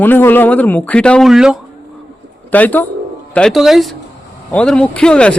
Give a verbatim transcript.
মনে হলো আমাদের মুখিটাও উঠলো, তাই তো তাই তো গাইস আমাদের মুখিও গেছে।